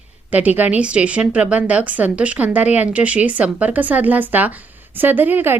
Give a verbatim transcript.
त्या ठिकाणी स्टेशन प्रबंधक संतोष खंदारे यांच्याशी संपर्क साधला असता सदरील गाडी